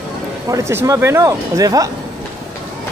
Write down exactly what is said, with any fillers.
और चश्मा पहनो हुज़ैफा।